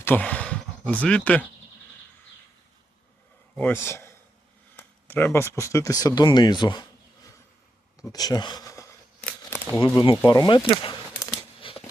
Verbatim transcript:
То звідти ось треба спуститися донизу. Тут ще глибину пару метрів.